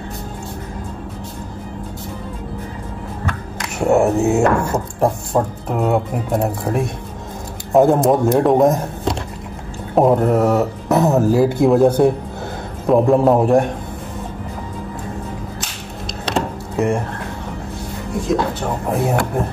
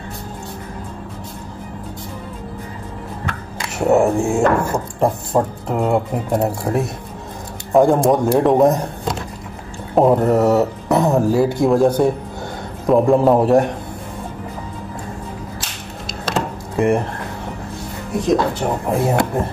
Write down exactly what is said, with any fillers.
चलिए फटाफट अपनी करें खड़ी। आज हम बहुत लेट हो गए और लेट की वजह से प्रॉब्लम ना हो जाए कि ये बचाओ भाई यहाँ पे।